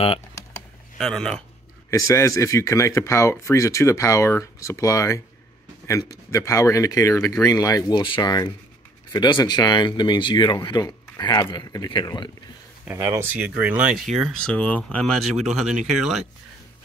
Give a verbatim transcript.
Uh, I don't know. It says if you connect the power freezer to the power supply and the power indicator, the green light will shine. If it doesn't shine, that means you don't, don't have an indicator light. And I don't see a green light here, so I imagine we don't have the indicator light.